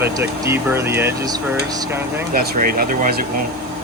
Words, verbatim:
I took deburr the edges first, kind of thing? That's right, otherwise it won't